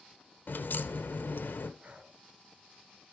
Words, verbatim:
(no speech)